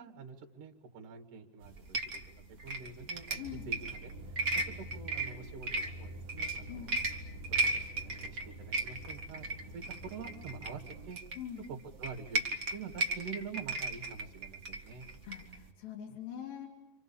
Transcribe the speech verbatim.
あのちょっとね、ここの案件、今ちょっと仕事が手込んでいるので、あのいついつまで、ちょっとこうあのお仕事の方ですね、あのしていただけませんか、そういったフォローアップも合わせて、ちょっとこう断る勇気っていうのを出してみるのもまたいいかもしれませんね。あ、そうですね。